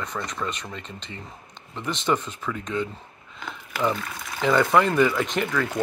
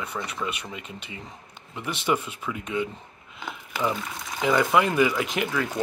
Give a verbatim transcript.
my French press for making tea. But this stuff is pretty good. Um, and I find that I can't drink water.